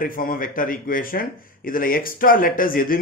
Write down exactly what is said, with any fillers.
form of vector equation. இதுல extra letters எதுவுமே